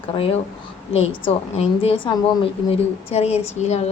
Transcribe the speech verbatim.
കറിയോ ലേസോ അങ്ങനെ എന്ത് സംഭവം വയ്ക്കുന്നൊരു ചെറിയൊരു ശീലമുള്ള